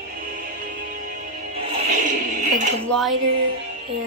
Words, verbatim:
a glider, and